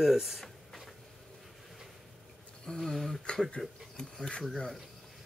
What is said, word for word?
This. Uh, click it. I forgot.